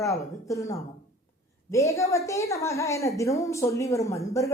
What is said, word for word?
ஆறாவது திருநாமம். வேகவதே நமக என தினமும் சொல்லி வரும் அன்பர்கள்